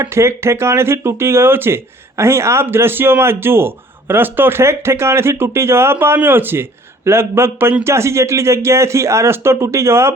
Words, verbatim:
ઠેક ઠેકાણેથી તૂટી ગયો છે। અહીં આપ દ્રશ્યોમાં જુઓ, રસ્તો ઠેક ઠેકાણેથી તૂટી જવા પામ્યો છે। લગભગ પંચ્યાસી જેટલી જગ્યાએથી આ રસ્તો તૂટી જવા